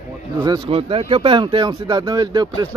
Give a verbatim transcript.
duzentos conto, né? Que eu perguntei a um cidadão, ele deu o preço